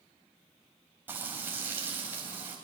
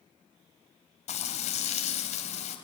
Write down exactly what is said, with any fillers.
(no speech)